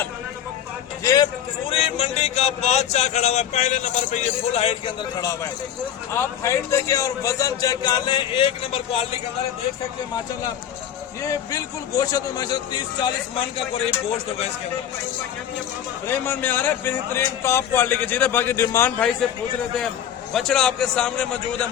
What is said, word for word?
ये पूरी मंडी का बादशाह खड़ा हुआ है, पहले नंबर पे ये फुल हाइट के अंदर खड़ा हुआ है। आप हाइट देखिए और वजन चेक कर लें, एक नंबर क्वालिटी के अंदर देख सकते हैं माशाल्लाह। ये बिल्कुल गोश्त में माशाल्लाह तीस चालीस मन का करीब गोश्त होगा इसके अंदर। रेमन में आ रहा है बेहतरीन टॉप क्वालिटी के, जिन्हें बाकी डिमांड भाई से पूछ लेते हैं। बछड़ा आपके सामने मौजूद है।